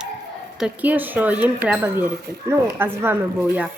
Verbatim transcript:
такі, що їм треба вірити. Ну, а з вами був я.